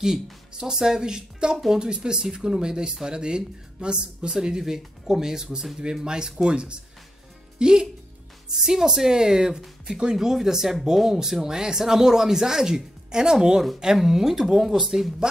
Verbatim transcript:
que só serve de tal ponto específico no meio da história dele, mas gostaria de ver começo, gostaria de ver mais coisas. E se você ficou em dúvida se é bom, se não é, se é namoro ou amizade, é namoro, é muito bom, gostei bastante.